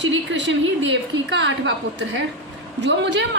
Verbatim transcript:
श्री कृष्ण ही देवकी का आठवां पुत्र है जो मुझे